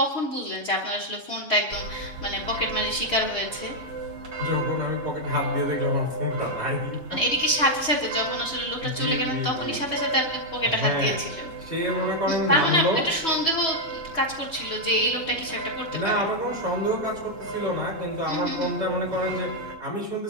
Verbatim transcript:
কখন বুঝলেন যে আপনার আসলে ফোনটা একদম মানে পকেটমারির শিকার হয়েছে? যখন আমি পকেটে হাত দিয়ে দেখলাম আমার ফোনটা নাই। মানে এটা কি সাথে, সাথে যখন আসলে লোকটা চলে গেলেন তখনই সাথে, সাথে আপনি পকেটে হাত দিয়েছিলেন? সে মনে করেন তার মানে আপনার একটা সন্দেহ কাজ করছিল যে এই লোকটা কিছু একটা করতে পারে। না, আমার কোনো সন্দেহ কাজ করতেছিল না, কিন্তু আমার ফোনটা মনে করেন যে আমি শুনতে